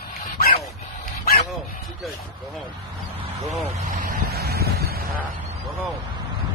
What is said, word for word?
Go home. Go home. Go home. Go home. Go home.